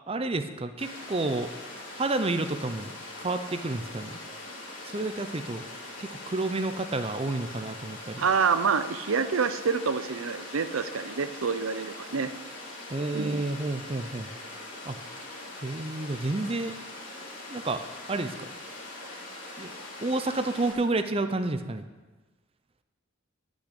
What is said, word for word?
あれですか、結構肌の色とかも変わってくるんですかね。それだけ暑いと結構黒目の方が多いのかなと思ったり。ああ、まあ日焼けはしてるかもしれないですね。確かにね、そう言われればね。うーん、ほんほんほん。あ、えー、全然なんかあれですか、大阪と東京ぐらい違う感じですかね。